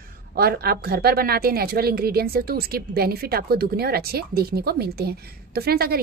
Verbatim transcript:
और आप घर पर बनाते हैं नेचुरल इंग्रेडिएंट्स से, तो उसके बेनिफिट आपको दुगने और अच्छे देखने को मिलते हैं। तो फ्रेंड्स, अगर